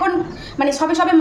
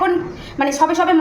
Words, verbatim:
এখন মানে সবে সবে